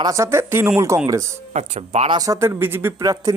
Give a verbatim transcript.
বারাসাতে তৃণমূল কংগ্রেস। আচ্ছা, বারাসাতের বিজেপি প্রার্থী